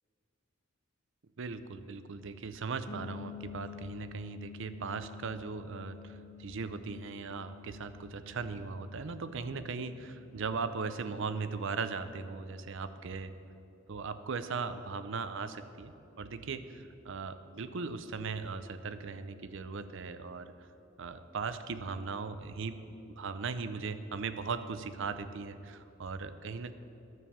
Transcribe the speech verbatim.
बिल्कुल, बिल्कुल। देखिए, समझ पा रहा हूँ आपकी बात कहीं न कहीं देखिए पास्ट का जो अ, चीज़ें होती हैं या आपके साथ कुछ अच्छा नहीं हुआ होता है ना, तो कहीं न कहीं जब आप वैसे माहौल में दोबारा जाते हो, जैसे आप गए, तो आपको ऐसा भावना आ सकती है। और देखिए अ, बिल्कुल उस समय अ, सतर्क रहने की ज़रूरत है और अ, पास्ट की भावनाओं ही भावना ही मुझे हमें बहुत कुछ सिखा देती है और कहीं न